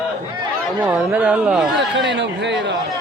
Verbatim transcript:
Come on,